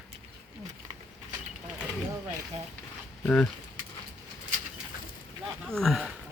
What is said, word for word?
เออ